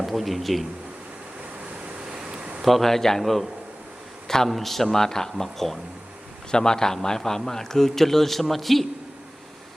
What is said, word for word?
พูดจริงๆเพราะพระอาจารย์ก็ทำสมถะมาก่อนสมถะหมายความว่าคือเจริญสมาธิ